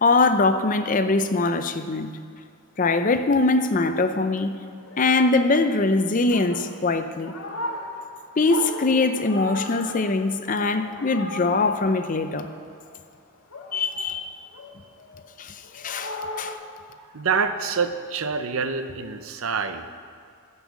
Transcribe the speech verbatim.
or document every small achievement. Private moments matter for me and they build resilience quietly. Peace creates emotional savings and you draw from it later. That's such a real insight.